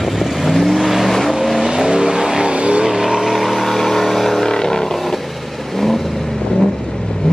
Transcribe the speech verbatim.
(no speech)